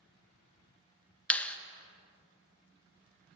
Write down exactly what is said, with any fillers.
(no speech)